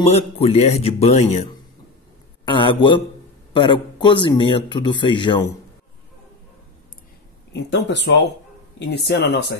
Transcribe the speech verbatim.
Uma colher de banha, água para o cozimento do feijão. Então, pessoal, iniciando a nossa